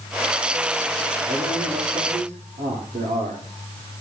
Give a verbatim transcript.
Everything else, ah, there are.